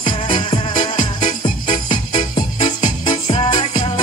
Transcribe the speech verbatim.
(no speech)